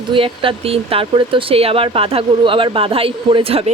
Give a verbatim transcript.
দুই একটা দিন, তারপরে তো সেই আবার বাঁধা গরু আবার বাধাই পড়ে যাবে।